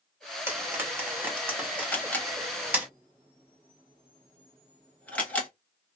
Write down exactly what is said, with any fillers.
(no speech)